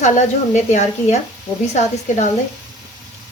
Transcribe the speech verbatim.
मसाला जो हमने तैयार किया वो भी साथ इसके डाल दें।